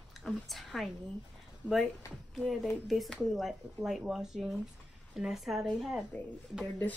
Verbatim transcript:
I'm tiny, but yeah, they basically like light wash jeans, and that's how they have they they're